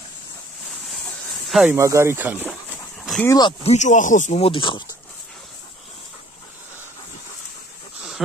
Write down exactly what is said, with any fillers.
აი მაგარი ქალი. ხილად ბიჭო ახლოს ნუ მოდიხართ.